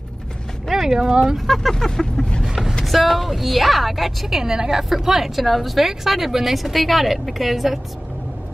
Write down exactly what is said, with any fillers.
There we go, Mom. So yeah, I got chicken and I got fruit punch, and I was very excited when they said they got it because that's